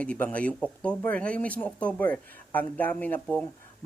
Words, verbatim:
Di ba ngayong October, ngayong mismo October, ang dami na pong